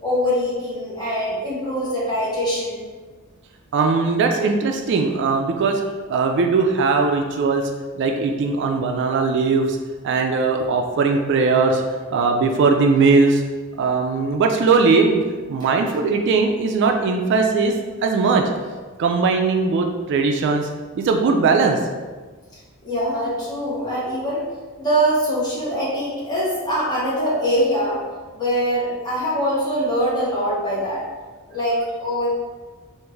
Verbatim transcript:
overeating and improves the digestion. Um, that's interesting uh, because uh, we do have rituals like eating on banana leaves and uh, offering prayers uh, before the meals. Um, but slowly, mindful eating is not emphasis as much. Combining both traditions is a good balance. Yeah, true. And even the social ethic is uh, another area where I have also learned a lot by that. Like, oh,